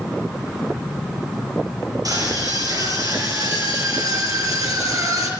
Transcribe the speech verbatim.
(no speech)